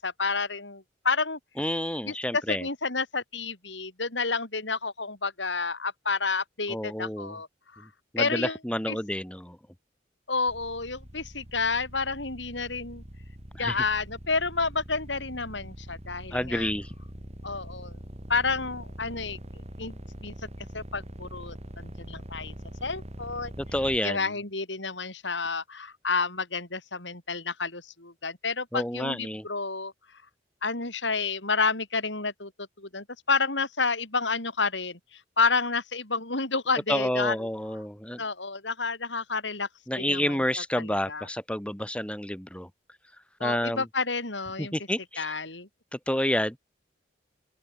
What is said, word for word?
basa para rin parang Mm, dis kasi siyempre. minsan nasa T V dun na lang din ako kumbaga, ah, para updated Oo. ako. Pero Madalas yung manood, phys eh, 'no? oo, yung pisikal parang hindi na rin gaano, pero ma maganda rin naman siya dahil nga Agree. oo, parang ano, eh, mins minsan kasi 'pag puro nandiyan lang tayo sa cellphone, Totoo 'di ba, 'yan. hindi rin naman siya, ah, maganda sa mental na kalusugan. Pero 'pag Oo nga, yung eh. libro, ano siya, eh, marami ka ring natututunan ta's parang nasa ibang ano ka rin, parang nasa ibang mundo ka Totoo, din na oo. Ah oo, naka nakaka-relax din naman siya Nai-immerse ka ba pa talaga. sa pagbabasa ng libro? Oh, iba Um pa rin 'no, yung pisikal. Totoo 'yan.